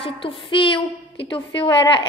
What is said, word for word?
que tufio, que tufio era